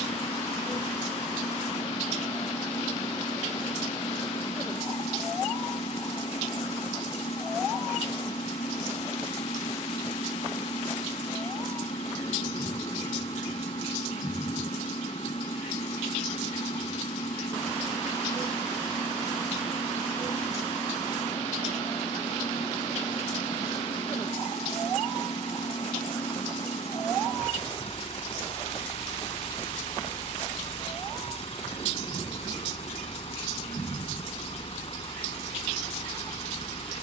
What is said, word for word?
(no speech)